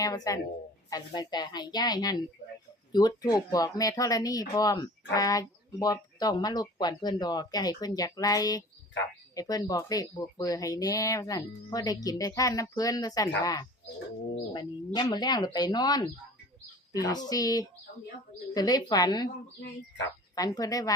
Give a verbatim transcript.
แม่ว่าซั่นอันมันก็ให้ย้ายหั่นจุดธูปบอกแม่ธรณีพร้อมว่าบ่ต้องมารบกวนเพิ่นดอกจะให้เพิ่นอยากไล่ครับให้เพิ่นบอกเลขบวกเบอร์ให้แน่ว่าซั่นพอได้กินได้ทานน้ำเพิ่นว่าซั่นว่าโอ้บัดนี้ยามมื้อแลงเราไปนอนตีสี่ก็เลยฝันครับฝันเพิ่นได้